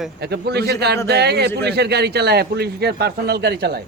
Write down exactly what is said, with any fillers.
একটা পুলিশের গাড়ি দেয়, পুলিশের গাড়ি চালায়, পুলিশের পার্সোনাল গাড়ি চালায়।